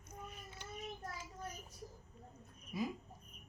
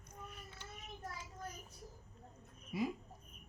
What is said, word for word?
হুম